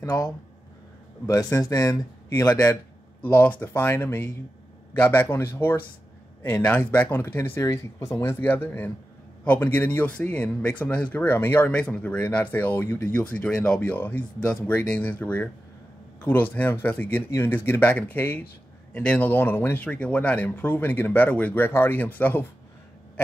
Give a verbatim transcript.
and all. But since then, he like that lost defied him, and he got back on his horse, and now he's back on the Contender Series. He put some wins together and hoping to get in the U F C and make something of his career. I mean, he already made something of his career. Not to say, oh, you, the U F C is your end all be all. He's done some great things in his career. Kudos to him, especially getting, even just getting back in the cage and then going on a winning streak and whatnot, and improving and getting better with Greg Hardy himself